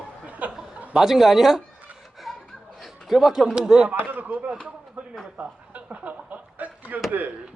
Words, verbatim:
맞은 거 아니야? 그거밖에 없는데. 아, 맞아도 그거보다 조금 더 소리 내겠다. 이건데.